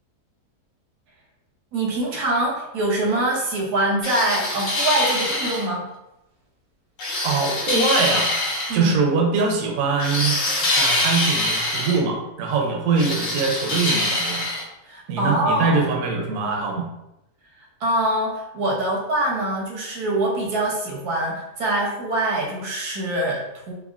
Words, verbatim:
你平常有什么喜欢在呃户外做的运动吗？哦，户外呀，就是嗯。我比较喜欢呃山体徒步嘛，然后也会有一些球类运动在里面。你呢？你在这方哦。面有什么爱好吗？嗯，我的话呢，就是我比较喜欢在户外，就是徒